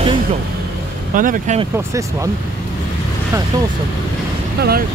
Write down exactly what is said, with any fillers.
Google. I never came across this one. That's awesome. Hello.